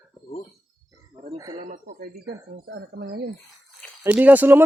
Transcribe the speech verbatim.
Oh, maraming salamat po kaibigan kung saan ka na ngayon. Kaibigan Solomon.